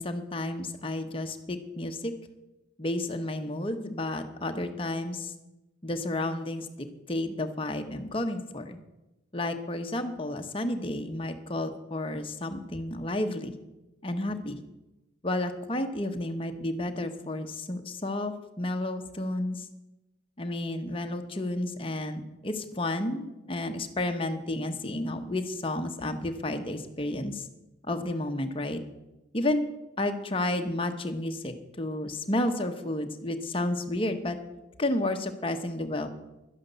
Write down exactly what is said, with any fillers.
Sometimes I just pick music based on my mood, but other times the surroundings dictate the vibe I'm going for. Like, for example, a sunny day might call for something lively and happy, while a quiet evening might be better for so- soft, mellow tunes. I mean, mellow tunes, and it's fun and experimenting and seeing how which songs amplify the experience of the moment, right? Even I've tried matching music to smells or foods, which sounds weird, but it can work surprisingly well.